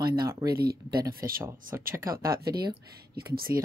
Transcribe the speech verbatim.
find that really beneficial. So check out that video. You can see it